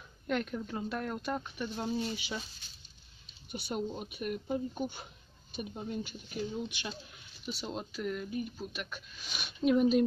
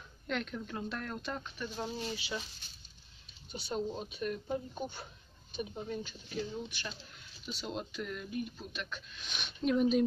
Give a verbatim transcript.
Jajka wyglądają tak, te dwa mniejsze to są od Pawlików, te dwa większe, takie żółtsze, to są od Lidl, tak nie będę im